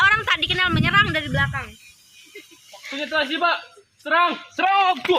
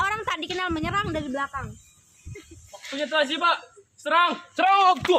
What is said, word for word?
Orang tak dikenal menyerang dari belakang. Waktunya sih, Pak. Serang, serang.